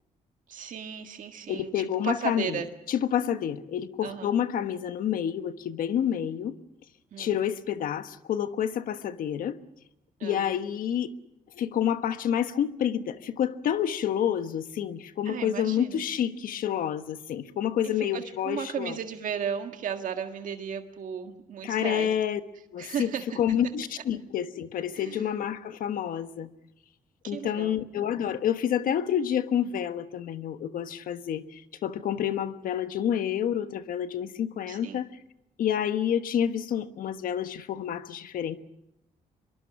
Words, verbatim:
Sim, sim, Ele sim, pegou tipo uma passadeira. camisa tipo passadeira, ele cortou Aham. uma camisa no meio, aqui bem no meio, tirou Hum. esse pedaço, colocou essa passadeira, e Hã. aí ficou uma parte mais comprida. Ficou tão estiloso, assim, ficou uma Ah, coisa muito imagino. chique, estilosa, assim, ficou uma E coisa ficou meio tipo uma camisa de verão que a Zara venderia por muitos reais. Credo, assim, ficou muito chique, assim, parecia de uma marca famosa. Que legal. Então, eu adoro. Eu fiz até outro dia com vela também, eu eu gosto de fazer. Tipo, eu comprei uma vela de um euro, outra vela de um e cinquenta, Sim. e aí eu tinha visto um umas velas de formatos diferentes